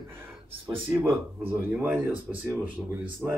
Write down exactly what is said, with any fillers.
Спасибо за внимание, спасибо, что были с нами.